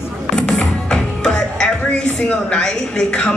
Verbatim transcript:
But every single night they come